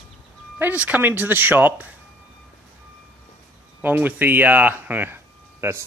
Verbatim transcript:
They just come into the shop along with the uh, that's